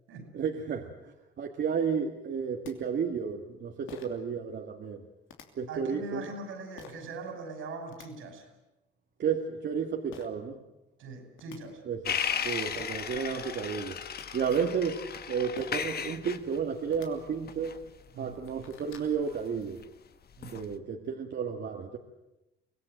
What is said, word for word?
Aquí hay eh, picadillo, no sé si por allí habrá también. ¿Qué es Aquí chorizo? Me imagino que, le, que será lo que le llamamos chichas. ¿Qué es chorizo picado, no? Sí, chichas. Eso, sí, porque aquí le llaman picadillo. Y a veces eh, te pones un pincho, bueno, aquí le llaman pincho a como si fuera un medio bocadillo, que, que tienen todos los bares.